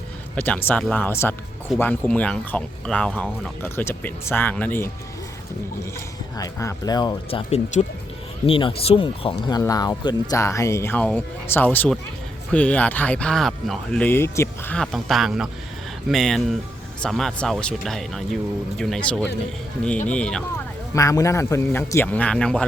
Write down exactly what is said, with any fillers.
ประจำสัตว์ลาวสัตว์คู่บ้านคู่เมืองของลาวเฮาเนาะก็คือจะเป็นสร้างนั่นเองมีถ่ายภาพแล้วจะเป็นจุดนี่เนาะซุ่มของเฮือนลาวเพิ่นจะให้เฮาเซาสุดเพื่อถ่ายภาพเนาะหรือเก็บภาพต่างๆเนาะแมนสามารถเซาชุดได้เนาะอยู่อยู่ในโซนนี่นี่นี่เนาะมามื้อนั้นหันเพิ่นยังเกี่ยมงานยังบ่